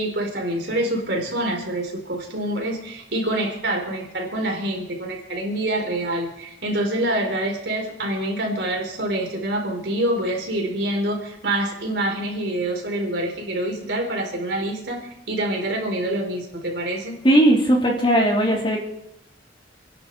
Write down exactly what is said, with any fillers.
y pues también sobre sus personas, sobre sus costumbres y conectar, conectar con la gente, conectar en vida real. Entonces la verdad, Steph, a mí me encantó hablar sobre este tema contigo. Voy a seguir viendo más imágenes y videos sobre lugares que quiero visitar para hacer una lista y también te recomiendo lo mismo, ¿te parece? Sí, súper chévere, voy a hacer